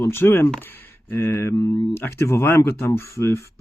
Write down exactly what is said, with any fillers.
Włączyłem, aktywowałem go tam w, w